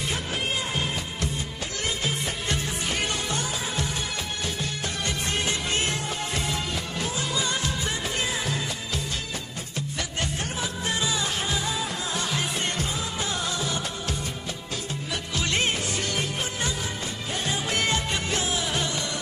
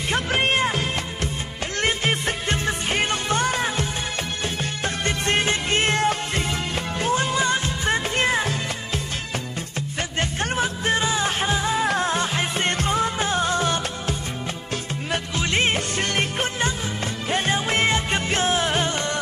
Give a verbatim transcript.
كبرياء اللي قيسك تمسحي الغبارة تاخدي بزينك يا اختي والله فتية فداك الوقت راح راح يصير نار ما تقوليش اللي كنا انا وياك بيا